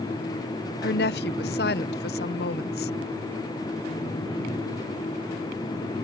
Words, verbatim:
Her nephew was silent for some moments.